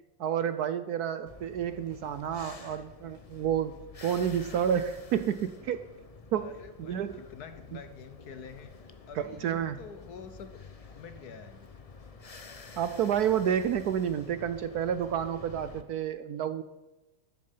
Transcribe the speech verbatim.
और भाई तेरा ते एक निशाना और वो कौन ही हिस्सा है। ये कितना कितना गेम खेले हैं कच्चे में, तो वो सब मिट गया है। अब तो भाई वो देखने को भी नहीं मिलते कंचे। पहले दुकानों पे जाते थे, लव